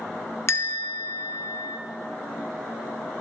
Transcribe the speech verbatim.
(no speech)